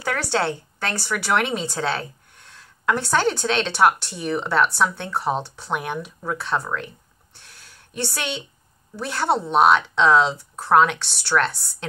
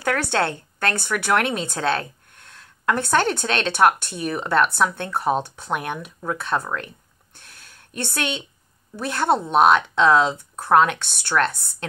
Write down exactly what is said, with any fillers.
Thursday. Thanks for joining me today. I'm excited today to talk to you about something called planned recovery. You see, we have a lot of chronic stress in